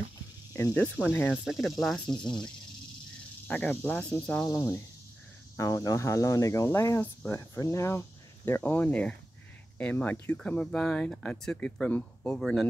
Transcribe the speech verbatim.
And this one has, look at the blossoms on it. I got blossoms all on it. I don't know how long they're gonna last, but for now, they're on there. And my cucumber vine, I took it from over in the